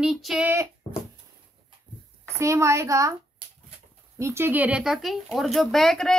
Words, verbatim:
नीचे सेम आएगा नीचे घेरे तक ही, और जो बैक रहे